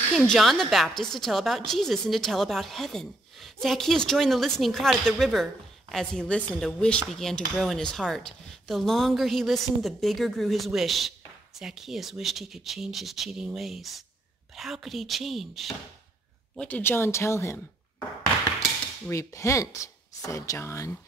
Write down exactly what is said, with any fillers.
came John the Baptist to tell about Jesus and to tell about heaven. Zacchaeus joined the listening crowd at the river. As he listened, a wish began to grow in his heart. The longer he listened, the bigger grew his wish. Zacchaeus wished he could change his cheating ways. But how could he change? What did John tell him? Repent, said John,